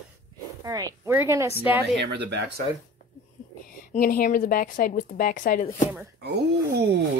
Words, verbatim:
Alright, we're gonna stab you it. hammer the backside? I'm gonna hammer the backside with the backside of the hammer. Oh!